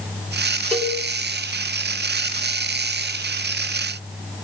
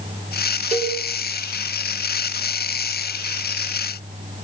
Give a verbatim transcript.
(no speech)